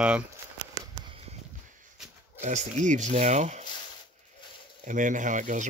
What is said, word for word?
Uh, that's the eaves now, and then how it goes